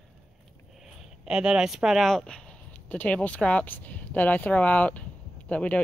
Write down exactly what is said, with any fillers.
And then I spread out the table scraps that I throw out that we don't